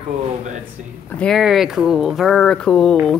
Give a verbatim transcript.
Cool bed scene. Very cool, very cool.